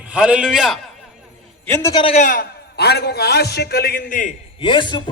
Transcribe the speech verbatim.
హల్లెలూయా. ఎందుకనగా ఆయనకు ఒక ఆశ కలిగింది. యేసు